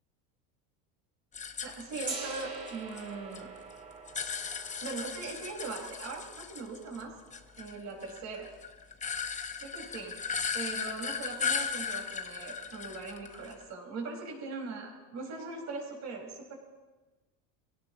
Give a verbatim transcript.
Ah, sí, eso mm, bueno, ese, ese es debate. Ahora creo que me gusta más eh, la tercera. Creo que sí. Pero no sé, la primera siempre va a tener un lugar en mi corazón. Me parece que tiene una, no sé, es una historia súper, súper